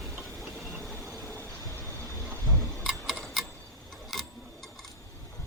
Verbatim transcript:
(no speech)